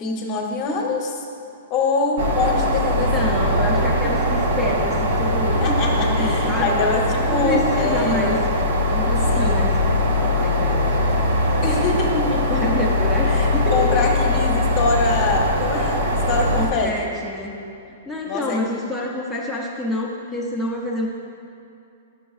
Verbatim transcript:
vinte e nove anos? Ou onde tem uma vez? Não, eu acho que aquelas que esperam assim, tudo. Aquelas tipo. Não precisa mais. Comprar aqueles história. História confete. Não, então, Nossa, mas é... história confete eu acho que não, porque senão vai fazer